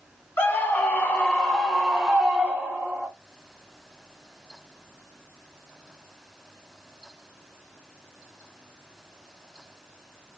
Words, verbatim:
(no speech)